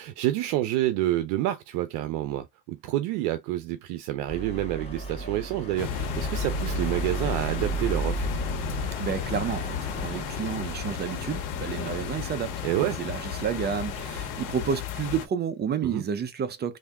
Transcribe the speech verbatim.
J'ai dû changer de de marque, tu vois, carrément moi, ou de produit à cause des prix. Ça m'est arrivé même avec des stations essence d'ailleurs. Est-ce que ça pousse les magasins à adapter leur offre? Ben clairement, quand les clients ils changent d'habitude, bah, les magasins ils s'adaptent. Et ouais. Ils élargissent la gamme, ils proposent plus de promos ou même Mmh mh. ils ajustent leur stock.